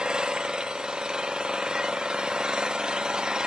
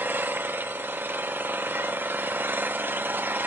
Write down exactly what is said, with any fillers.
(no speech)